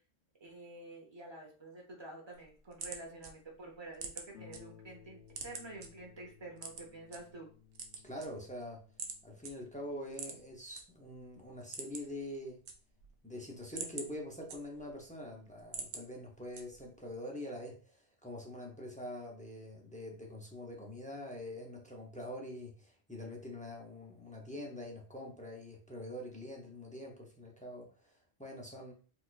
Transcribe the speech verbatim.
eh, y a la vez pues hacer tu trabajo también con relacionamiento por fuera. Siento que tienes un cliente interno y un cliente externo. ¿Qué piensas tú? Claro, o sea, al fin y al cabo es, es un, una serie de, de situaciones que le puede pasar con la misma persona. La, tal vez nos puede ser proveedor y a la vez, como somos una empresa de, de, de consumo de comida, eh, es nuestro comprador y, y tal vez tiene una, un, una tienda y nos compra y es proveedor y cliente al mismo tiempo. Al fin y al cabo, bueno, son